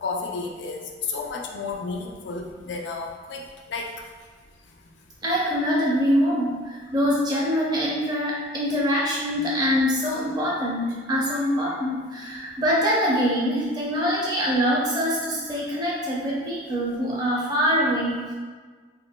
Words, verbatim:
coffee date is so much more meaningful than a quick like. I could not agree more. Those genuine inter- interactions and so important are so important. But then again, technology allows us to stay connected with people who are far away